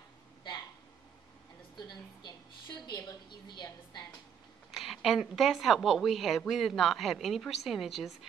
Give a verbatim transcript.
that, and the students can should be able to easily understand. And that's how what we had. We did not have any percentages.